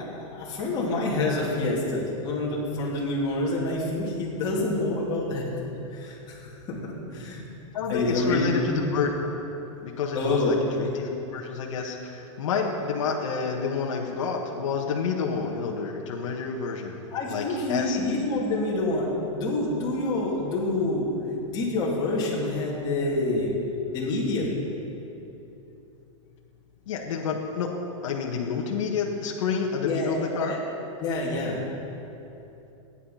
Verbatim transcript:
A friend of mine has a Fiesta from the, from the New Orleans, and I think he doesn't know about that. I think it's related to the bird because it was like three oh, different versions, I guess. My the my, uh, the one I've got was the middle one, you know, the intermediary version, I like think S he E. did want the middle one. Do do you do did your version have the the media? Yeah, they've got no. I mean the multimedia screen at the middle of the car. Yeah, yeah, yeah.